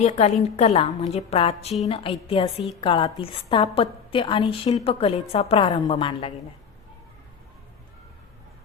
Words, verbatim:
मध्यकालीन कला म्हणजे प्राचीन ऐतिहासिक काळातील स्थापत्य आणि शिल्पकलेचा प्रारंभ मानला गेला.